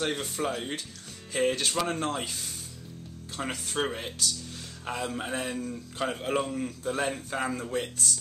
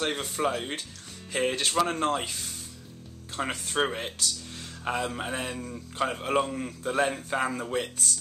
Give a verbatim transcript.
overflowed here, just run a knife kind of through it, um, and then kind of along the length and the width